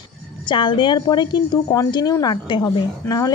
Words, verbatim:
চাল দেওয়ার পরে কিন্তু কন্টিনিউ নাড়তে হবে, না হলে